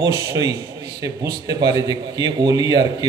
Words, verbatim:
অবশ্যই সে বুঝতে পারে যে কে ওলি আর কে